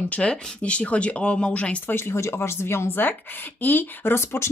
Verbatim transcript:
jeśli chodzi o małżeństwo, jeśli chodzi o wasz związek i rozpocznie